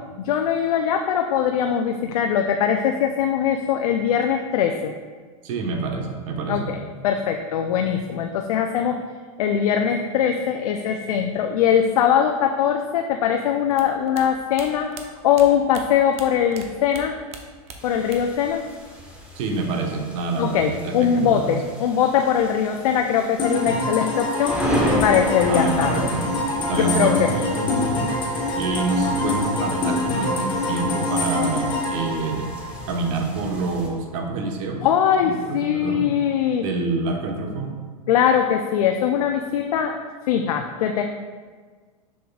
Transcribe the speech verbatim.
Yo no he ido allá, pero podríamos visitarlo. ¿Te parece si hacemos eso el viernes trece? Sí, me parece, me parece. Ok, perfecto, buenísimo. Entonces hacemos el viernes trece ese centro. Y el sábado catorce, ¿te parece una, una cena o un paseo por el Sena, por el río Sena? Sí, me parece. Ah, no, ok, un bote, un bote por el río Sena, creo que sería una excelente opción para ese día tarde. Yo creo que sí. Y pues para tiempo para eh, caminar por los campos elíseos. ¡Ay, sí! Del Arco del Triunfo. Claro que sí, eso es una visita fija que te